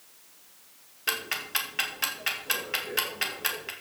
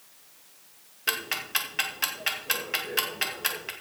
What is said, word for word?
(no speech)